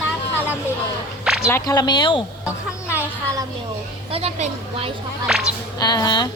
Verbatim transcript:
ราดคาราเมลราดคาราเมลแล้วข้างในคาราเมลก็จะเป็นไวท์ช็อกโกแลตอ่าฮะ